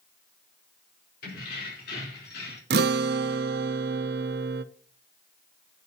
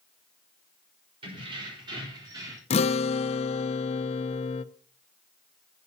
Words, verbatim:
(no speech)